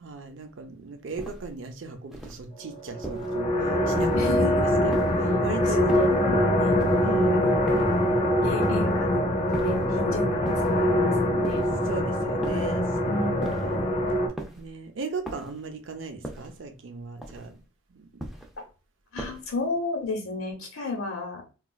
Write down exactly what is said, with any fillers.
はい、なんか、なんか映画館に足運ぶとそっち行っちゃいそうな気もしなくもないんですけど、割と、ですね。あのね、えー、映画館で見るとね、臨場感がすごいありますので、そうですよね。そう。ね、映画館あんまり行かないですか、最近は。じゃあ、あ、そうですね、機会は